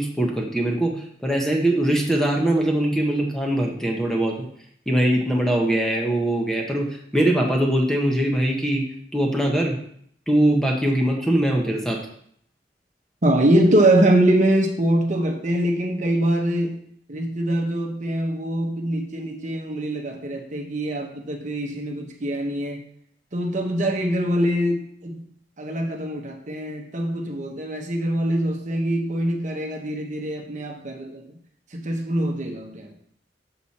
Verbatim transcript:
Support करती है मेरे को, पर ऐसा है कि रिश्तेदार ना मतलब उनके मतलब कान भरते हैं थोड़े बहुत कि भाई इतना बड़ा हो गया है, वो हो गया है। पर मेरे पापा तो बोलते हैं मुझे भाई कि तू अपना कर, तू बाकियों की मत सुन, मैं हूँ तेरे साथ। हाँ, ये तो है, फैमिली में सपोर्ट तो करते हैं, लेकिन कई बार रिश्तेदार जो होते हैं वो नीचे नीचे उंगली लगाते रहते हैं कि ये अब तक इसी ने कुछ किया नहीं है। तो तब जाके घर वाले अगला कदम उठाते हैं, तब कुछ बोलते हैं। वैसे ही घर वाले सोचते हैं कि कोई नहीं करेगा, धीरे धीरे अपने आप कर सक्सेसफुल हो जाएगा, क्या।